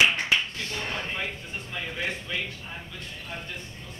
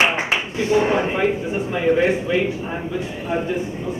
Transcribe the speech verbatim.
sixty-four point five. This is my race weight, and which I've just